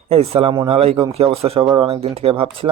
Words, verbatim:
এই আসসালামু আলাইকুম, কি অবস্থা সবার? অনেকদিন থেকে ভাবছিলাম